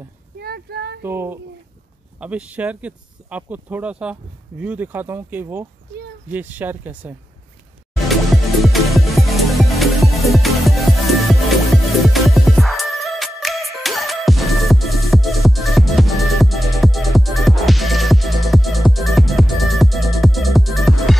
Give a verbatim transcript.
तो अभी शहर के आपको थोड़ा सा व्यू दिखाता हूँ कि वो ये शहर कैसा है।